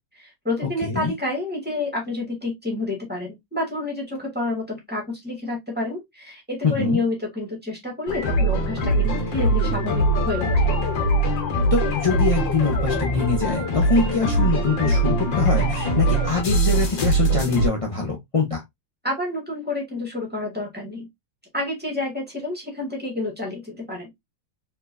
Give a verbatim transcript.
প্রতিদিনের ওকে। তালিকায় এই যে আপনি যদি টিক চিহ্ন দিতে পারেন বা ধরুন এই যে চোখে পড়ার মতো কাগজ লিখে রাখতে পারেন, এতে হুম, করে হুম। নিয়মিত কিন্তু চেষ্টা করলে তখন অভ্যাসটা কিন্তু ধীরে ধীরে স্বাভাবিক হয়ে ওঠে। তো যদি একদিন অভ্যাসটা ভেঙে যায়, তখন কি আসলে নতুন করে শুরু করতে হয়? নাকি আগের জায়গা থেকে আসলে চালিয়ে যাওয়াটা ভালো? কোনটা? আবার নতুন করে কিন্তু শুরু করার দরকার নেই। আগের যে জায়গায় ছিলেন সেখান থেকেই কিন্তু চালিয়ে যেতে পারেন।